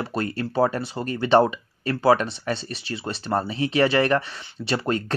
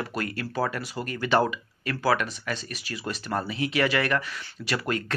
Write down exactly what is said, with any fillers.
जब कोई इंपॉर्टेंस होगी, विदाउट इंपॉर्टेंस ऐसे इस चीज़ को इस्तेमाल नहीं किया जाएगा। जब कोई